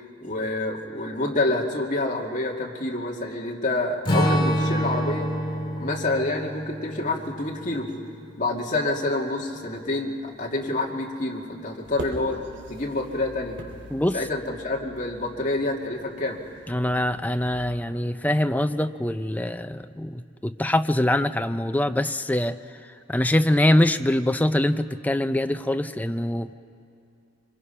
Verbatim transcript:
و... والمده اللي هتسوق بيها العربيه كام كيلو مثلا. يعني انت اول ما تشتري العربيه مثلا يعني ممكن تمشي معاك تلتمية كيلو، بعد سنه سنه ونص سنتين هتمشي معاك مية كيلو، فانت هتضطر اللي هو تجيب بطاريه تانية. بص ساعتها انت مش عارف البطاريه دي هتكلفك كام. انا انا يعني فاهم قصدك وال... والتحفظ اللي عندك على الموضوع، بس انا شايف ان هي مش بالبساطه اللي انت بتتكلم بيها دي خالص، لانه